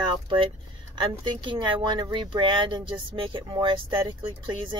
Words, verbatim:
out, but I'm thinking I want to rebrand and just make it more aesthetically pleasing.